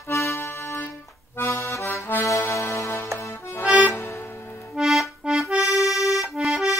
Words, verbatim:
(no speech)